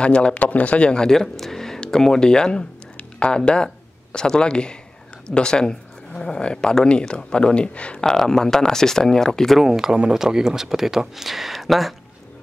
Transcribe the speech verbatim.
hanya laptopnya saja yang hadir. Kemudian ada satu lagi dosen, eh, Pak Doni itu, Pak Doni, uh, mantan asistennya Rocky Gerung kalau menurut Rocky Gerung seperti itu. Nah,